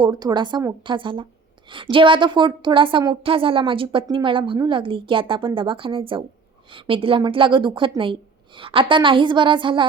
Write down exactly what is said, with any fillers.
फोड थोडासा मोठा झाला. जेव्हा तो फोड थोडासा मोठा झाला माझी पत्नी मला म्हणू लागली की आता आपण दवाखान्यात जाऊ. मी तिला म्हटलं अगं दुखत नाही, आता नाहीच बरा झाला